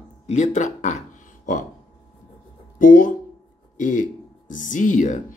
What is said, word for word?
Letra A, ó. Poesia